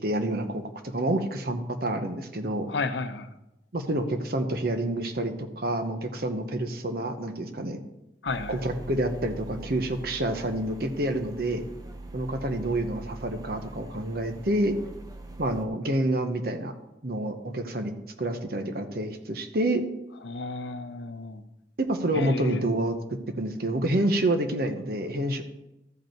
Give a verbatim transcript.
でやるような広告とか、大きくさんパターンあるんですけど、はいはいはい。まあ、そういうのをお客さんとヒアリングしたりとか、お客さんのペルソナ、なんていうんですかね、はいはい、顧客であったりとか、求職者さんに向けてやるので、その方にどういうのが刺さるかとかを考えて、まあ、あの原案みたいなのをお客さんに作らせていただいてから提出して、でまあ、それを元に動画を作っていくんですけど、僕編集はできないので、編集